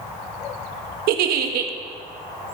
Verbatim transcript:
(no speech)